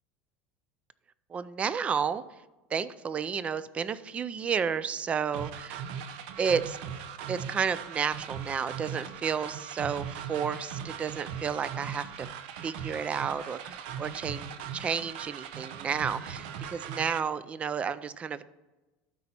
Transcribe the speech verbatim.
Well, now, thankfully, you know, it's been a few years, so it's it's kind of natural now. It doesn't feel so forced. It doesn't feel like I have to figure it out or or change change anything now because now, you know, I'm just kind of